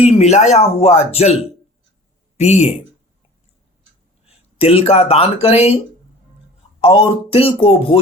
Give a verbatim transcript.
मिलाया हुआ जल पिए। तिल का दान करें और तिल को भोजन